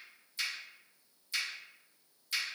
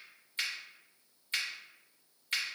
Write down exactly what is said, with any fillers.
(no speech)